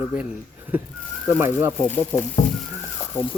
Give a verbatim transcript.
เว่นสมัยว่าผมว่าผมผม